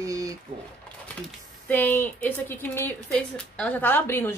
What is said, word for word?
Esse aqui que me fez... Ela já tava abrindo